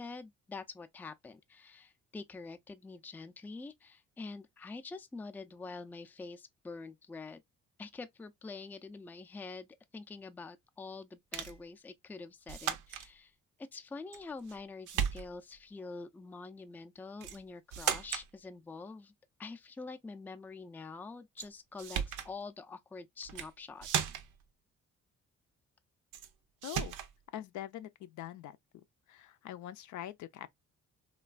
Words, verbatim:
said that's what happened. They corrected me gently, and I just nodded while my face burned red. I kept replaying it in my head, thinking about all the better ways I could have said it. It's funny how minor details feel monumental when your crush is involved. I feel like my memory now just collects all the awkward snapshots. Oh, I've definitely done that too. I once tried to cap-